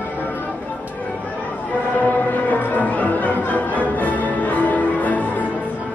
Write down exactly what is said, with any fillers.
(no speech)